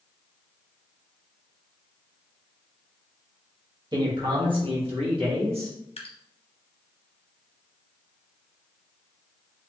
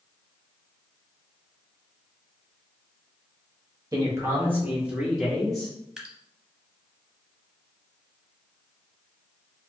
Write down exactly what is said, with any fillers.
Can you promise me three days?